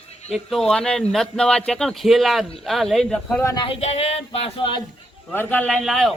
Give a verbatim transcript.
એક તો અને નત નવા ચકણ ખેલ આ લઈને રખડવા નાહી જાય પાછો આજ વર્ગા લાઈન લાવ્યો